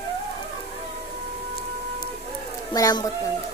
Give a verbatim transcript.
Malambot naman.